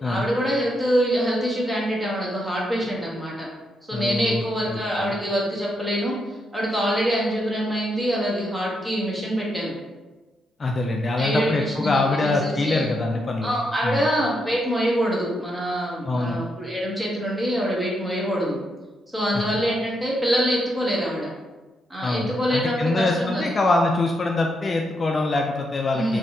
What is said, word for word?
ఆ! ఆవిడ గూడా హెల్త్ హెల్త్ ఇష్యూ క్యాండిడేట్ ఆవిడ హార్ట్ పేషెంట్ అన్నమాట. సో, నేనే ఓహ్! ఎక్కువ ఓకే. Work okay. ఆవిడకి వర్క్ చెప్పలేను. ఆవిడకి ఆల్రెడీ యాంజియోగ్రామ్ అయింది. అలాగే హార్ట్‌కి మెషిన్ పెట్టాము. అదేలెండి. అలాంటప్పుడు గైడెడ్ ఎక్కువగా మెషిన్ అవి ఆవిడ తీసేసి చేయలేరు కదా! అన్ని పనులు. ఆ! ఆవిడ హ్మ్. వెయిట్ మోయగూడదు. మన అవును. ఆహ్, ఎడమ చేతి నుండి ఆవిడ వెయిట్ మోయగూడదు. సో, అదే. అందువల్ల ఏంటంటే పిల్లల్ని ఎత్తుకోలేరావిడ. ఆ! అవును. అంటే ఎత్తుకోలేనప్పుడు కష్టం కిందేసుకుంటే గదా! ఇక వాళ్ళని చూసుకోవడం తప్పితే ఎత్తుకోవడం లేకపోతే వాళ్ళకి హ్మ్.